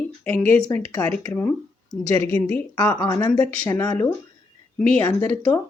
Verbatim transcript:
Engagement కార్యక్రమం జరిగింది. ఆ ఆనంద క్షణాలు మీ అందరితో